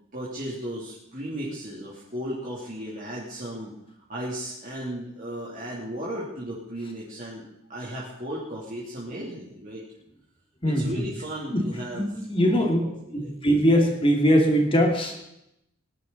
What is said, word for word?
purchase those premixes of cold coffee and add some ice and uh, add water to the premix, and I have cold coffee. It's amazing, right? It's really Hmm. fun to have. You know, previous previous winter,